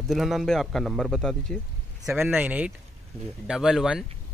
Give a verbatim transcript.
अब्दुल हन्नान भाई आपका नंबर बता दीजिए। Seven nine eight double one